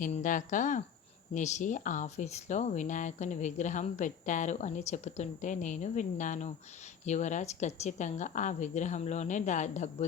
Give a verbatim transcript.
ఇందాక నిషి ఆఫీస్లో వినాయకుని విగ్రహం పెట్టారు అని చెబుతుంటే నేను విన్నాను. యువరాజ్ ఖచ్చితంగా ఆ విగ్రహంలోనే డా డబ్బు